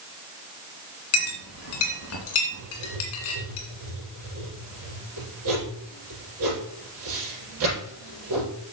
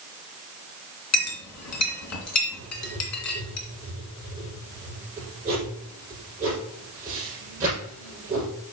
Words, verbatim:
(no speech)